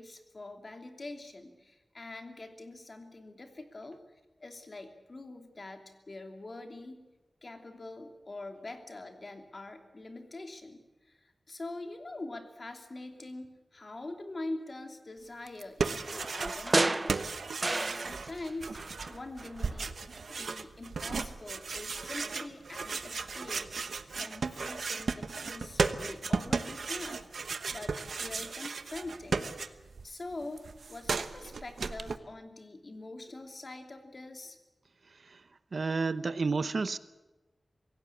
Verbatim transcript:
for validation, and getting something difficult is like proof that we're worthy, capable, or better than our limitation. So, you know what fascinating? How the mind turns desire into identity. And sometimes one believe the impossible is simply an escape from facing the peace we already have but fear confronting. So, what's your perspective on the emotional side of this? Uh, the emotional